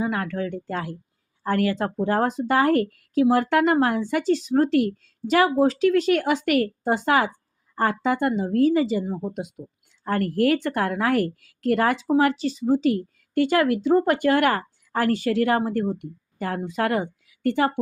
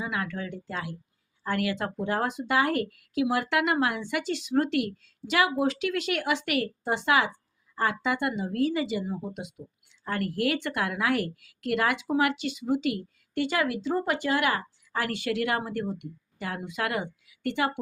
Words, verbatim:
आढळले ते आहे. आणि याचा पुरावा सुद्धा आहे की मरताना माणसाची स्मृती ज्या गोष्टीविषयी असते तसाच आत्ताचा नवीन जन्म होत असतो. आणि हेच कारण आहे की राजकुमारची स्मृती तिच्या विद्रूप चेहरा आणि शरीरामध्ये होती. त्यानुसारच तिचा